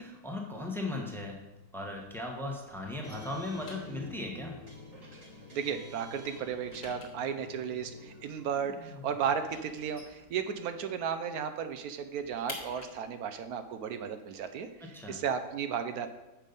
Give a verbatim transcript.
और कौन से मंच है? और क्या वह स्थानीय भाषाओं में मदद मिलती है क्या? देखिए, प्राकृतिक पर्यवेक्षक, आई नेचुरलिस्ट, इनबर्ड और भारत की तितलियाँ, ये कुछ मंचों के नाम हैं जहाँ पर विशेषज्ञ जाँच और स्थानीय भाषा में आपको बड़ी मदद मिल जाती है। अच्छा। इससे आपकी भागीदारी